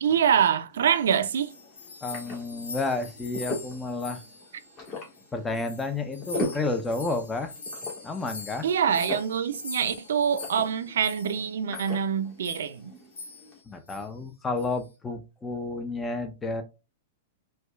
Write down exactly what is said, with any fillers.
Iya, keren nggak sih? Enggak sih, aku malah bertanya-tanya itu real cowok kah? Aman kah? Iya, yang nulisnya itu Om Henry Manampiring. Nggak tahu. Kalau bukunya ada